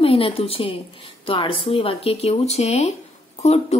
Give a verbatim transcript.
મહેનતુ છે, તો આળસુ એ વાક્ય કેવું છે? ખોટું.